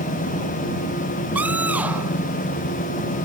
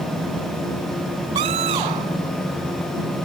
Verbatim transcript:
(no speech)